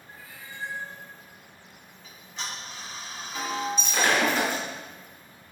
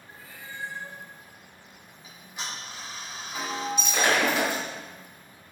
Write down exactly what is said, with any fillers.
(no speech)